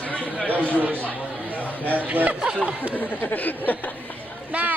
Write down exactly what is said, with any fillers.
That was yours. That was true.